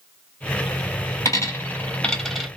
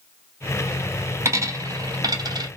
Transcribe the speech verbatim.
(no speech)